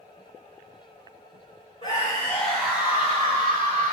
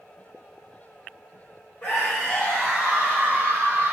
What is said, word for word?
(no speech)